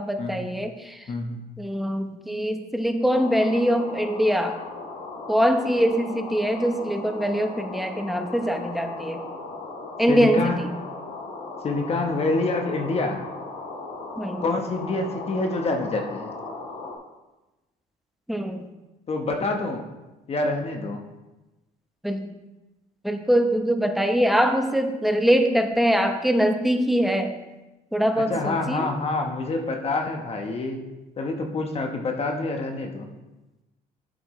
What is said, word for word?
बताइए कि silicon valley of India कौन सी ऐसी सिटी है जो सिलिकॉन वैली ऑफ इंडिया के नाम से जानी जाती है? Indian city. Silicon valley of India कौन सी इंडियन सिटी है जो जानी जाती है? हम्म तो बता दो या रहने दो? बिल्कुल बिल्कुल बताइए, आप उससे रिलेट करते हैं, आपके नजदीक ही है, थोड़ा बहुत अच्छा, सोचिए। हाँ हाँ हाँ मुझे पता है भाई, तभी तो पूछ रहा हूँ कि बता दो या रहने दो।